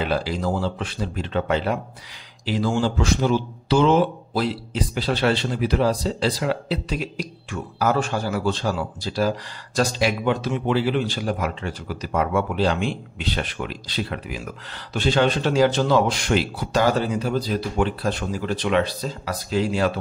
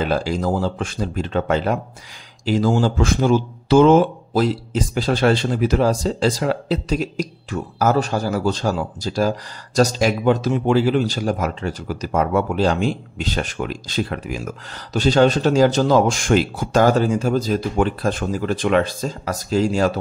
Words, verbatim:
এই নমুনা প্রশ্নের ভিডিওটা পাইলাম। এই নমুনা প্রশ্নের উত্তরও ওই স্পেশাল সাজেশনের ভিতরে আছে। এছাড়া এর থেকে একটু আরও সাজানো গোছানো, যেটা জাস্ট একবার তুমি পড়ে গেলেও ইনশাল্লাহ ভালোটা রেজাল্ট করতে পারবা বলে আমি বিশ্বাস করি শিক্ষার্থীবৃন্দ। তো সেই সাজেশনটা নেওয়ার জন্য অবশ্যই খুব তাড়াতাড়ি নিতে হবে, যেহেতু পরীক্ষা সন্নিকটে চলে আসছে। আজকেই নেওয়া